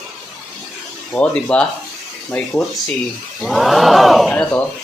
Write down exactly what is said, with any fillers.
Oh, di ba? May kutsi. Wow! Ano to?